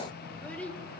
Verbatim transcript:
Ready?